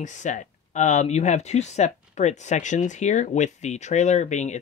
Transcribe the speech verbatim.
set. Um, you have two separate sections here, with the trailer being its